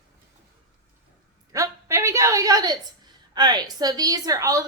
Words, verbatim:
Oh, there we go. I got it. All right. So these are all of